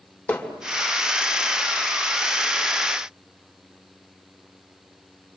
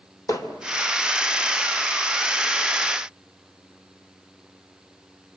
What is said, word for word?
(no speech)